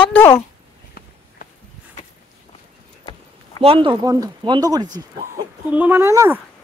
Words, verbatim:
বন্ধ বন্ধ বন্ধ বন্ধ করেছি। তোমরা মানে না